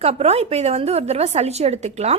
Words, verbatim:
அதுக்கப்புறம் இப்போ இதை வந்து ஒரு தடவை சலிச்சு எடுத்துக்கலாம்.